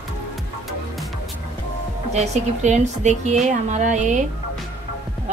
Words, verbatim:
जैसे कि फ्रेंड्स देखिए हमारा ये